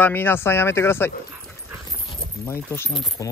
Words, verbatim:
皆さんやめてください。毎年なんかこの